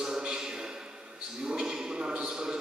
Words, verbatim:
cały świat. Z miłości ku nam, że swoje